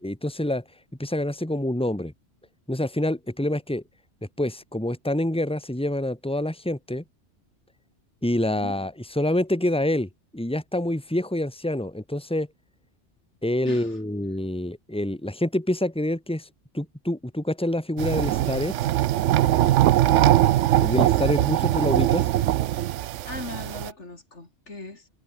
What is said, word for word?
Y entonces la, empieza a ganarse como un nombre. Entonces al final el problema es que después, como están en guerra, se llevan a toda la gente y, la, y solamente queda él. Y ya está muy viejo y anciano. Entonces el, el- la gente empieza a creer que es... ¿Tú, tú, tú cachas la figura del Starek? Del Starek ruso, ¿tú lo ubicas? Ah, no, no lo conozco. ¿Qué es?